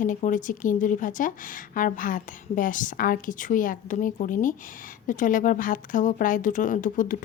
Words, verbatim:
এখানে করেছি কিন্দুরি ভাজা আর ভাত, ব্যাস আর কিছুই একদমই করিনি। তো চলো এবার ভাত খাবো, প্রায় দুটো দুপুর দুটো